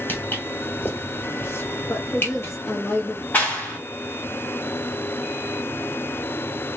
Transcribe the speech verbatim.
But for this, I might have